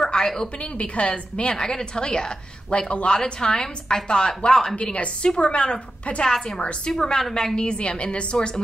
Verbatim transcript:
eye-opening because, man, I gotta tell you, like a lot of times I thought, wow, I'm getting a super amount of potassium or a super amount of magnesium in this source, and